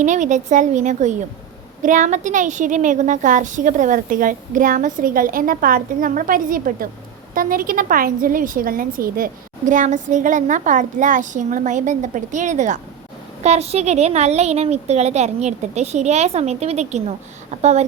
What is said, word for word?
വീണ വിതച്ചാൽ വീണ കൊയ്യും. ഗ്രാമത്തിന് ഐശ്വര്യമേകുന്ന കാർഷിക പ്രവർത്തികൾ ഗ്രാമശ്രീകൾ എന്ന പാഠത്തിൽ നമ്മൾ പരിചയപ്പെട്ടു. തന്നിരിക്കുന്ന പഴഞ്ചൊല്ല് വിശകലനം ചെയ്ത് ഗ്രാമശ്രീകൾ എന്ന പാഠത്തിലെ ആശയങ്ങളുമായി ബന്ധപ്പെടുത്തി എഴുതുക. കർഷകർ നല്ല ഇനം വിത്തുകൾ തിരഞ്ഞെടുത്തിട്ട് ശരിയായ സമയത്ത് വിതയ്ക്കുന്നു. അപ്പോൾ അവർ